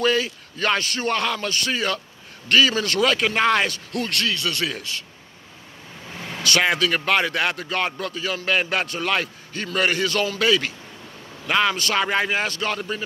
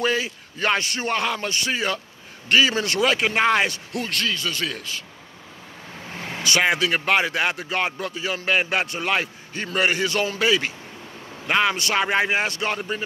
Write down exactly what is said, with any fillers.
way, Yeshua HaMashiach, demons recognize who Jesus is. Sad thing about it, that after God brought the young man back to life, he murdered his own baby. Now I'm sorry, I even asked God to bring the